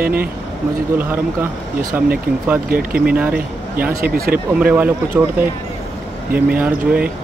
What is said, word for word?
ने मस्जिदुल हरम का, ये सामने किंग फहद गेट की मीनार है। यहाँ से भी सिर्फ उम्रे वालों को छोड़ते हैं। ये मीनार जो है